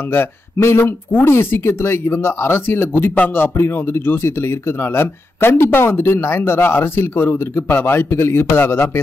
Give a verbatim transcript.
மேலும் கூடிய சீக்கிரத்துல இவங்க அரசியல்ல குதிப்பாங்க அப்படின்னு வந்துட்டு ஜோசியத்துல இருக்கிறதுனால கண்டிப்பா வந்துட்டு நயன்தாரா அரசியலுக்கு வருவதற்கு பல வாய்ப்புகள் இருப்பதாக தான்